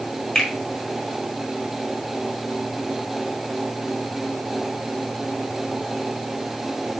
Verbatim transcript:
(no speech)